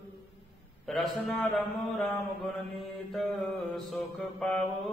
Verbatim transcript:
रसना रमो राम गुण नीत सुख पावो।